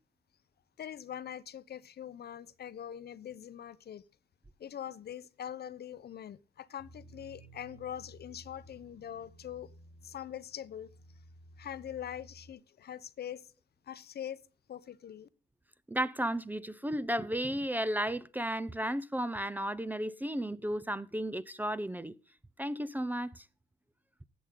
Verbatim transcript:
There is one I took a few months ago in a busy market. It was this elderly woman, I completely engrossed in sorting the, through some vegetables, and the light hit her face, her face perfectly. That sounds beautiful. The way a light can transform an ordinary scene into something extraordinary. Thank you so much.